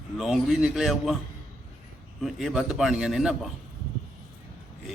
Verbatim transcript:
ਲੌਂਗ ਵੀ ਨਿਕਲ ਆਊਗਾ। ਇਹ ਵੱਧ ਪਾਣੀਆਂ ਨੇ ਨਾ ਆਪਾਂ